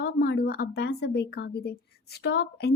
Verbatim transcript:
Stop ಮಾಡುವ ಅಭ್ಯಾಸ ಬೇಕಾಗಿದೆ. ಸ್ಟಾಪ್